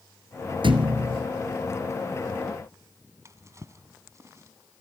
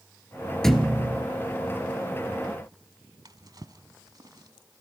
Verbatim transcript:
(no speech)